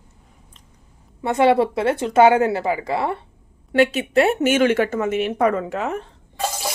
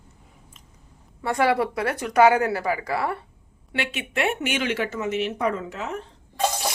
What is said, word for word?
ಮಸಾಲ ಪೊತ್ಪಲೆ ಚೂರು ತಾರದೆಣ್ಣೆ ಪಾಡ್ಕ ನೆಕ್ಕಿತ್ತೆ ನೀರುಳ್ಳಿ ಕಟ್ಟು ಮಲ್ದಿನಿ ಪಾಡೋನ್ಗ